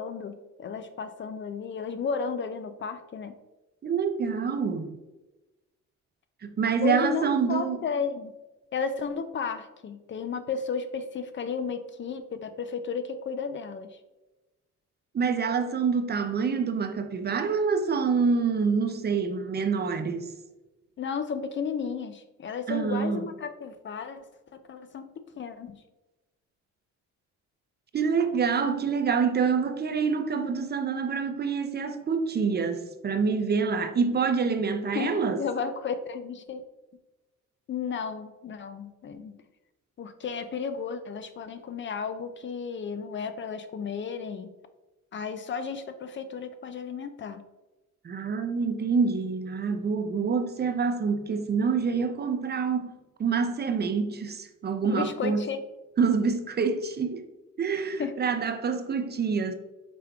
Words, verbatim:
elas passando ali, elas morando ali no parque, né? Que legal! Mas elas são do... Elas são do parque. Tem uma pessoa específica ali, uma equipe da prefeitura que cuida delas. Mas elas são do tamanho de uma capivara ou elas são, não sei, menores? Não, são pequenininhas. Elas são ah. iguais a uma capivara, só que elas são pequenas. Que legal, que legal. Então eu vou querer ir no Campo do Santana para me conhecer as cutias, para me ver lá. E pode alimentar elas? Eu vou conhecer. Não, não. Porque é perigoso. Elas podem comer algo que não é para elas comerem. Aí só a gente da prefeitura que pode alimentar. Ah, entendi. Ah, boa, boa observação, porque senão eu já ia comprar um, umas sementes, alguma um biscoitinho. coisa, uns biscoitinhos, para dar para as cutias.